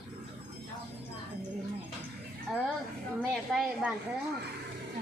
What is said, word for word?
เออแม่ไปบ้านเพิ่ง